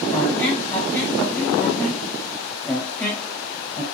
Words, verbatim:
(no speech)